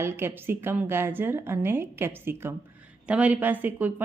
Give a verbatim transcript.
Capsicum, ગાજર અને capsicum. તમારી પાસે કોઈ પણ